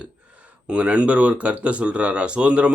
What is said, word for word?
உங்கள் நண்பர் ஒரு கருத்தை சொல்கிறாரா? சுதந்திரமாக